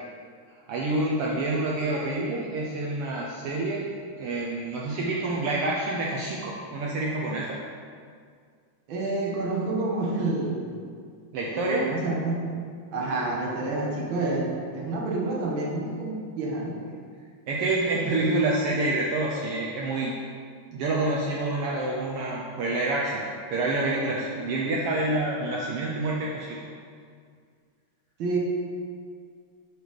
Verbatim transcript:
Hay un también lo que horrible, es en una serie, eh, no sé si he visto un live action de Hachiko, una serie japonesa. Eh, conozco como el... ¿La historia? Exacto. Ajá, la historia de Hachiko es, es una película también vieja, ¿no? Es que he visto la serie y de todo, sí, es muy... Yo lo conocí por una, una por el live action, pero hay una película bien vieja del nacimiento y muerte de Hachiko. Sí.